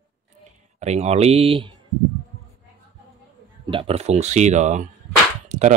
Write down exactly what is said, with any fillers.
ring oli tidak berfungsi toh. Terus